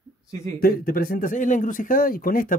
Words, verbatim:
Sí, sí. Te, te presentas en la encrucijada y con esta